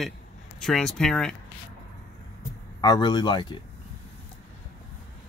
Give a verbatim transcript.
transparent. I really like it.